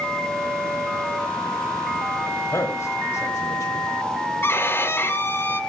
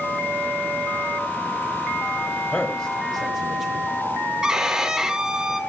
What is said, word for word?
Hers.